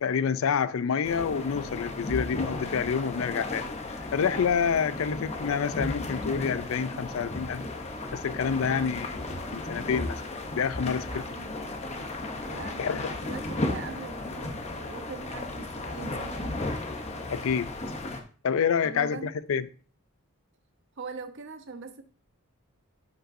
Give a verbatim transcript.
تقريبًا ساعة في المَيّة وبنوصل للجزيرة دي بنقضّي فيها اليوم وبنرجع تاني. الرحلة كلّفتنا مثلًا ممكن تقولي أربعين، خمسة وأربعين ألف بس الكلام ده يعني من سنتين مثلًا، دي آخر مرّة سافرت فيها. طب وكمّلتوا قبل التجربة دي بعد قد إيه مثلًا؟ أكيد. طب إيه طب رأيِك لو عايزة كده تروحي فين؟ هو لو كده عشان بس